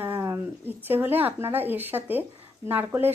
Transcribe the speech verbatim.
ইচ্ছে হলে আপনারা এর সাথে নারকেলের